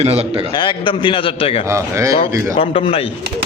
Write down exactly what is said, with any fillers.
তিন হাজার টাকা, একদম তিন হাজার টাকা, কম টম নাই।